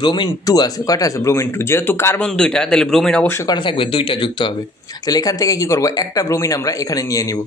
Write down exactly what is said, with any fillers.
Bromine two আছে, কয়টা আছে? Bromine two. যেহেতু কার্বন দুইটা, তাহলে ব্রোমিন অবশ্যই কয়টা থাকবে? দুইটা যুক্ত হবে। তাহলে এখান থেকে কি করব, একটা ব্রোমিন আমরা এখানে নিয়ে নিব।